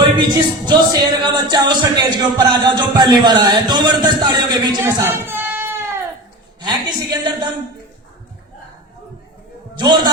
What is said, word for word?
कोई भी जिस जो शेर का बच्चा हो स्टेज के ऊपर आ जाओ, जो पहली बार आया है, दो बार दस तालियों के बीच में साथ है। किसी के अंदर दम जोरदार